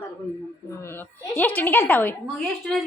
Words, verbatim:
एसटीने गेलता होय? मग एसटी